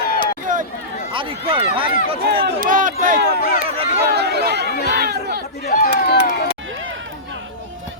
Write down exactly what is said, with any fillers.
Hariko, Hariko ছেড়ে দাও।